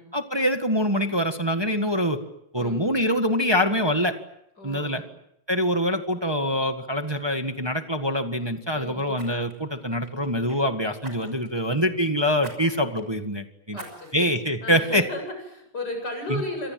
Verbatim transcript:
அப்புறம் எதுக்கு மூணு மணிக்கு வர சொன்னாங்கன்னு இன்னும் ஒரு ஒரு ம். மூணு இருபது முடிய யாருமே வரல, ஓ! அந்த இதுல. சரி ஒரு வேள கூட்டம் கலைஞர்ல இன்னைக்கு நடக்கல போல அப்படின்னு நெனச்சேன். அதுக்கப்புறம் ம். அந்த கூட்டத்த நடத்துறோம் மெதுவா அப்படி அசைஞ்சு வந்துகிட்டு, "வந்துட்டீங்களா? டீ சாப்பிட போயிருந்தேன்" அப்படின்னு. பாத்துக்கங்க. ஏய்! ஒரு இங் கல்லூரியில